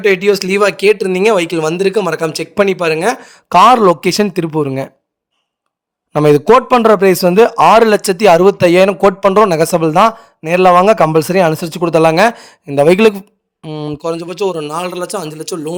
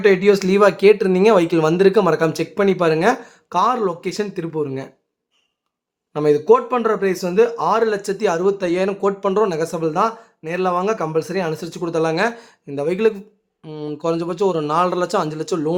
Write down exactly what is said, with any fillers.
எயிட்டியோஸ் லீவாக கேட்டிருந்தீங்க, வெஹிக்கிள் வந்திருக்கு, மறக்காமல் செக் பண்ணி பாருங்கள். Car location திருப்பூருங்க. நம்ம இது கோட் பண்ணுற ப்ரைஸ் வந்து ஆறு லட்சத்தி அறுபத்தையாயிரம் கோட் பண்ணுறோம். நெகசபிள் தான், நேரில் வாங்க, கம்பல்சரி அனுசரித்து கொடுத்துடலாங்க. இந்த வெஹிக்கிளுக்கு குறைஞ்சபட்சம் ஒரு நாலரை லட்சம் அஞ்சு லட்சம் லோன்